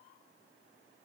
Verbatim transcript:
(no speech)